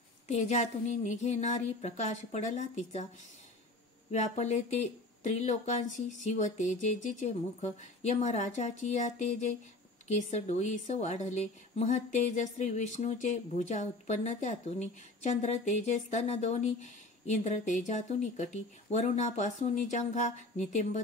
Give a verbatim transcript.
तेजातुनी निघेनारी प्रकाश पडला तिचा, व्यापले ते त्रिलोकांशी शिव तेजे जिचे मुख, यमराजाची या तेजे केस डोईस वाढले, महत्तेज श्री विष्णूचे भुजा उत्पन्न त्यातुनी, चंद्र तेजे स्तन दोन्ही, इंद्र तेजातुनी कटी, वरुणापासून जंघा, नितेंब